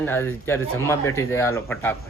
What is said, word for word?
અત્યારે જમવા બેઠી જાય, હાલો ફટાફટ.